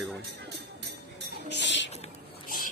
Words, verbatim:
这个问题。